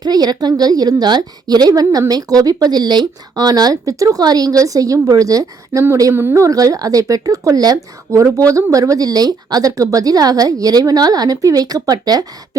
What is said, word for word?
ஏற்ற இறக்கங்கள் இருந்தால் இறைவன் நம்மை கோபிப்பதில்லை. ஆனால் பித்ரு காரியங்கள் செய்யும் பொழுது நம்முடைய முன்னோர்கள் அதை பெற்றுக்கொள்ள ஒருபோதும் வருவதில்லை. அதற்கு பதிலாக இறைவனால் அனுப்பி வைக்கப்பட்ட